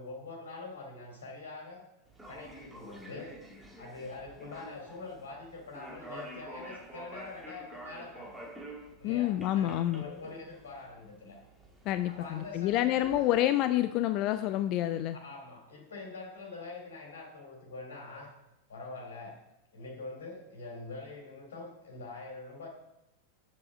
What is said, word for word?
ஒவ்வொரு நாளும் அது நான் சரியாக அது அதுக்குள்ளான சூழல் பாதிக்கப்படாமல் ம் ஆமாம் ஆமாம் ஒரு எதிர்பாராத விதத்தில் கண்டிப்பாக கண்டிப்பாக எல்லா நேரமும் ஒரே மாதிரி இருக்கும் நம்மளால சொல்ல முடியாதுல்ல. ஆமா. இப்ப இந்த இடத்துல இந்த வேலைக்கு நான் என்ன அர்த்தம் குடுத்துக்குவேன்னா, பரவால்ல. இன்னைக்கு வந்து என் வேலை நிமித்தம் இந்த ரூ. ஆயிரம்